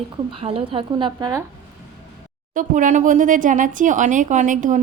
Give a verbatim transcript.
খুব ভালো থাকুন আপনারা। তো পুরানো বন্ধুদের জানাচ্ছি অনেক অনেক ধন্যবাদ।